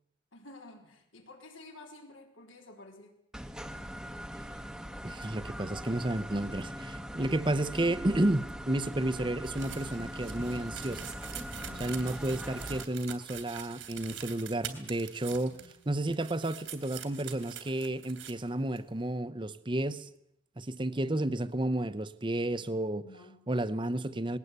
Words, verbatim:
¿Y por qué se iba siempre? ¿Por qué desaparecía? Lo que pasa es que no saben, no, mentiras. Lo que pasa es que mi supervisor es una persona que es muy ansiosa. O sea, él no puede estar quieto en una sola, en un solo lugar. De hecho, no sé si te ha pasado que te toca con personas que empiezan a mover como los pies, así estén quietos, empiezan como a mover los pies o, No. o las manos o tienen